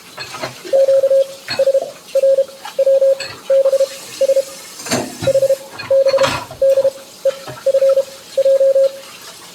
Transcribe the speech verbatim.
(no speech)